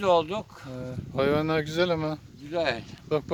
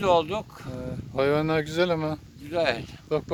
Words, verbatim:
olduk. Hayvanlar güzel ama. Güzel. Bak bak.